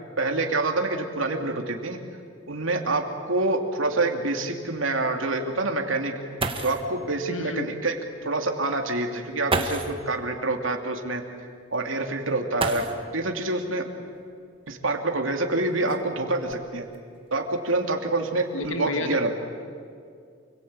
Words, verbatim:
पहले क्या होता था ना कि जो पुरानी बुलेट होती थी उनमें आपको थोड़ा सा एक बेसिक जो एक होता है ना मैकेनिक, तो आपको बेसिक हम्म। मैकेनिक का एक थोड़ा सा आना चाहिए था, क्योंकि आप जैसे उसमें कार्बोरेटर होता है तो उसमें और एयर फिल्टर होता है, तो ये सब चीजें उसमें स्पार्क प्लग वगैरह से कभी भी आपको धोखा दे सकती है, तो आपको तुरंत आपके पास उसमें लेकिन लॉक भैया गियर। जब